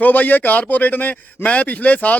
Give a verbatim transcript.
ਸੋ ਬਾਈ ਇਹ ਕਾਰਪੋਰੇਟ ਨੇ, ਮੈਂ ਪਿਛਲੇ ਸਾਲ